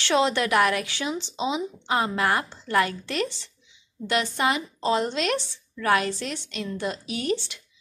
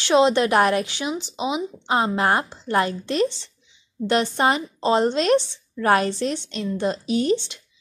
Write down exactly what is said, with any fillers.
show the directions on a map like this. The sun always rises in the east.